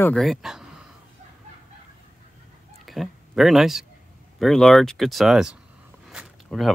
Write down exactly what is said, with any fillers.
Oh, great. Okay, very nice, very large, good size.